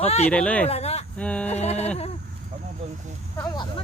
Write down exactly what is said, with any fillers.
เขาตีได้เลยเออเขามาเบิ่งครู